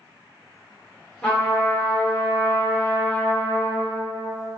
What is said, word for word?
(no speech)